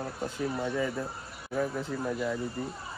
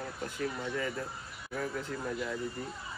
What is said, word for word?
कशी मजा येते, कशी मजा आली ती.